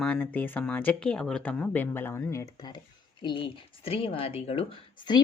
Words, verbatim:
ಸಮಾನತೆಯ ಸಮಾಜಕ್ಕೆ ಅವರು ತಮ್ಮ ಬೆಂಬಲವನ್ನು ನೀಡುತ್ತಾರೆ. ಇಲ್ಲಿ ಸ್ತ್ರೀವಾದಿಗಳು ಸ್ತ್ರೀ